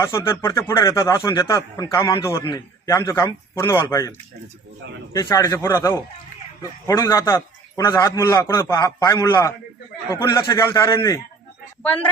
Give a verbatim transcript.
असून तर प्रत्येक पुढे येतात असून देतात पण काम आमचं होत नाही. हे आमचं काम पूर्ण व्हायला पाहिजे. ते शाळेचे पोरं राहतात हो पडून जातात, कोणाचा हात मुलला, कोणाचा पाय मुलला, कोणी लक्ष द्यायला तयार नाही.